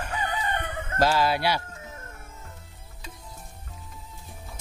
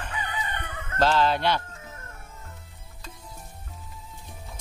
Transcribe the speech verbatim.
Banyak.